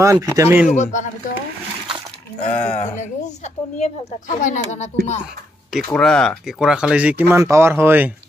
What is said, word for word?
মান ভিটামিন কি কৰা কি কৰা খালে যে কিমান পাৱাৰ হয়